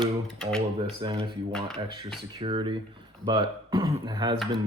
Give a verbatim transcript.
all of this in if you want extra security, but it has been